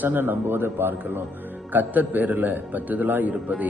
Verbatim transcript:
வசன நம்புவதை பார்க்கலாம். கர்த்தர் பேரில் பற்றுதலாய் இருப்பதை